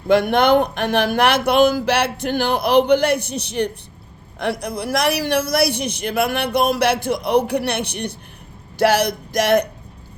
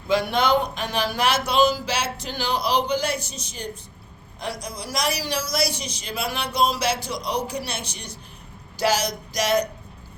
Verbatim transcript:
But no, and I'm not going back to no old relationships. I'm, not even a relationship. I'm not going back to old connections that that